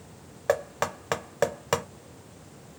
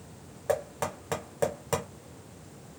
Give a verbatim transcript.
(no speech)